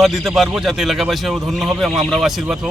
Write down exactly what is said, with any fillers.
দিতে পারবো, যাতে এলাকাবাসীও ধন্য হবে এবং আমরাও আশীর্বাদ পাবো।